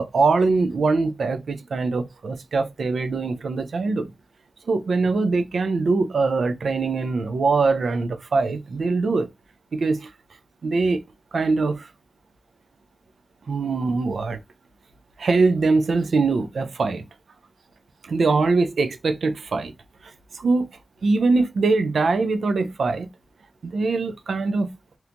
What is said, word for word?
all in one package kind of uh, stuff they were doing from the childhood. So whenever they can do uh, training in war and fight, they'll do it because they kind of mm, what held themselves into a fight. They always expected fight. So even if they die without a fight, they'll kind of